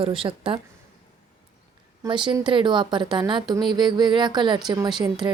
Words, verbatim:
करू शकता. Machine thread वापरताना तुम्ही वेगवेगळ्या कलरचे मशीन थ्रेड